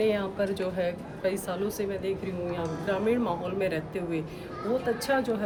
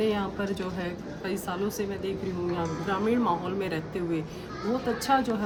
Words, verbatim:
यहाँ पर जो है कई सालों से मैं देख रही हूँ, यहाँ ग्रामीण माहौल में रहते हुए बहुत अच्छा जो है